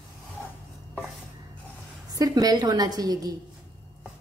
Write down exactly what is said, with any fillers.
सिर्फ मेल्ट होना चाहिए घी।